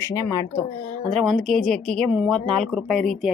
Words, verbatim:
ಘೋಷಣೆ ಮಾಡ್ತು. ಅಂದರೆ ಒಂದು ಕೆ ಜಿ ಅಕ್ಕಿಗೆ ಮೂವತ್ತ್ನಾಲ್ಕು ರೂಪಾಯಿ ರೀತಿಯಾಗಿ